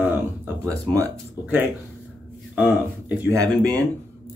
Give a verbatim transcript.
um, a blessed month, okay? Um, if you haven't been,